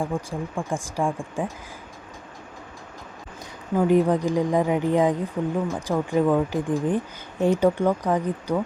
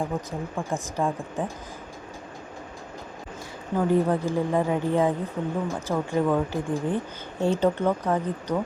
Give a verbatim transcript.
ಆಗೋದು ಸ್ವಲ್ಪ ಕಷ್ಟ ಆಗುತ್ತೆ ನೋಡಿ. ಇವಾಗ ಇಲ್ಲೆಲ್ಲ ರೆಡಿಯಾಗಿ ಫುಲ್ಲು ಚೌಟ್ರಿಗೆ ಹೊರಟಿದ್ದೀವಿ. ಏಯ್ಟ್ ಓ ಕ್ಲಾಕ್ ಆಗಿತ್ತು.